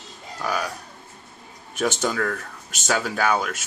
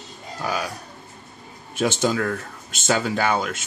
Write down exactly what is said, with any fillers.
uh, just under seven dollars